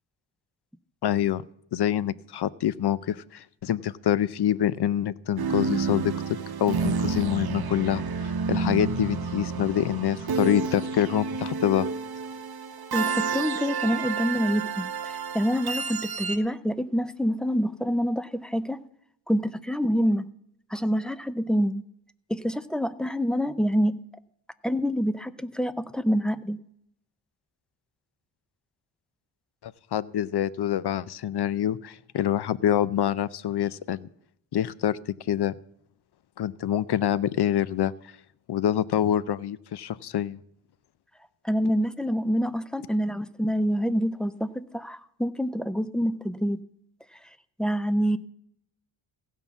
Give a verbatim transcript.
أيوه، زي إنِّك تتحطّي في موقف لازم تختاري فيه بين إنِّك تنقذي صديقتِك أو تنقذي المهمة كلّها، الحاجات دي بتقيس مبدأ الناس وطريقة تفكيرهم تحت ضغط. وتحطّهم كده كمان قدّام مرايتهم، يعني أنا مرّة كنت في تجربة لقيت نفسي مثلًا باختار إن أنا أضحي بحاجة كنت فاكراها مهمة عشان مشاعر حد تاني، اكتشفت وقتها إن أنا يعني قلبي اللي بيتحكم فيّا أكتر من عقلي. ده في حد ذاته ده بعد سيناريو الواحد بيقعد مع نفسه ويسأل ليه اخترت كده؟ كنت ممكن أعمل إيه غير ده؟ وده تطوّر رهيب في الشخصية. أنا من الناس اللي مؤمنة أصلًا إن لو السيناريوهات دي اتوظّفت صح ممكن تبقى جزء من التدريب، يعني